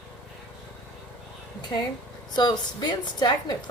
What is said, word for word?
Okay, so being stagnant